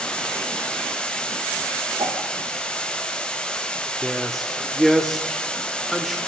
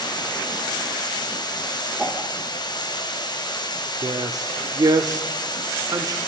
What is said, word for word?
Yes, yes, I'm